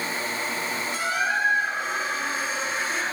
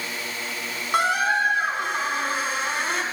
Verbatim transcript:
(no speech)